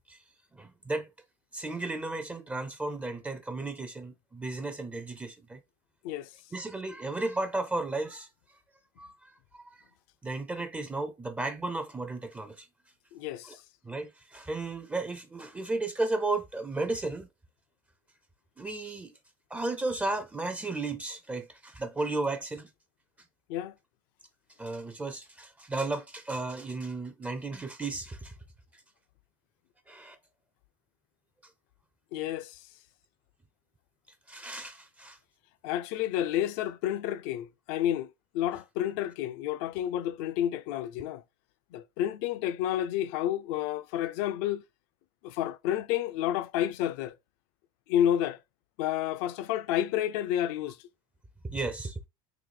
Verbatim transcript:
That single innovation transformed the entire communication, business, and education, right? Yes. Basically, every part of our lives, the internet is now the backbone of modern technology, Yes. right? And where- if if we discuss about medicine, we also saw massive leaps, right? The polio vaccine, Yeah. uh, which was developed uh, in nineteen fifties. Yes. Actually, the laser printer came. I mean, lot of printer came. You're talking about the printing technology, now. The printing technology, how, uh, for example, for printing, lot of types are there. You know that. Uh, first of all, typewriter they are used. Yes,